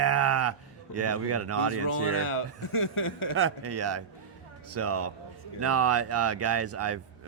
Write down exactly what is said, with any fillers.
Yeah, yeah, we got an audience here. Out. Yeah, so no, uh, guys, I've